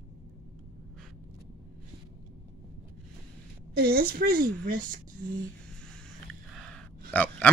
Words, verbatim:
It is pretty risky. Oh, I'm